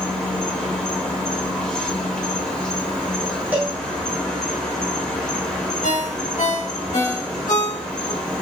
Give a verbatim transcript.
(no speech)